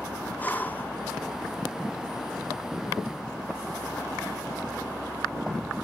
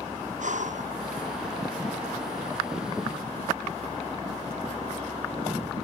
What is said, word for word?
(no speech)